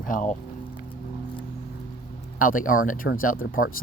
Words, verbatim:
how how they are, and it turns out they're parts